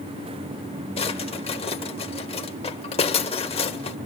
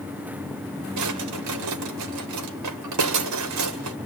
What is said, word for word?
(no speech)